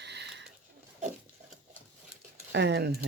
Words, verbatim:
And